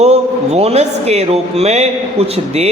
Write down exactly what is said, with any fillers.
वो बोनस के रूप में कुछ दे